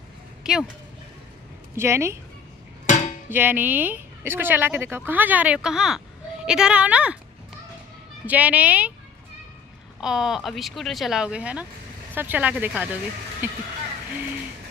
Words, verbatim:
क्यों जैनी? जैनी इसको चला के देखो। कहाँ जा रहे हो? कहाँ? इधर आओ ना जैनी। और अब स्कूटर चलाओगे है ना? सब चला के दिखा दोगे।